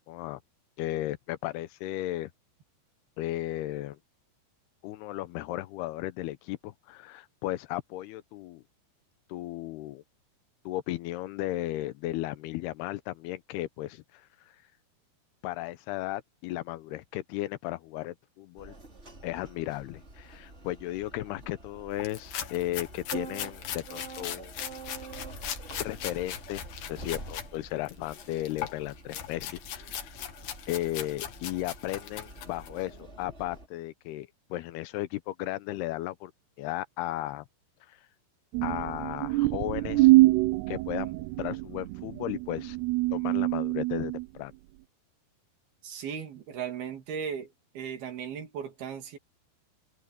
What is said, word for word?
Ah, que me parece eh, uno de los mejores jugadores del equipo. Pues apoyo tu, tu, tu opinión de, de Lamine Yamal también, que pues para esa edad y la madurez que tiene para jugar el fútbol es admirable. Pues yo digo que más que todo es eh, que tienen de pronto un referente, no sé si de pronto él será fan de Lionel Andrés Messi, eh, y aprenden bajo eso, aparte de que pues en esos equipos grandes le dan la oportunidad a, a jóvenes que puedan mostrar su buen fútbol y pues toman la madurez desde temprano. Sí, realmente eh, también la importancia